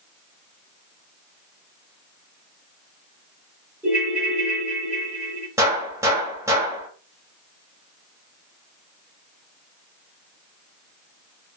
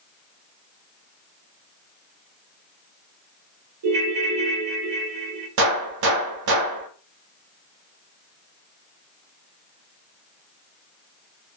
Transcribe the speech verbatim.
(no speech)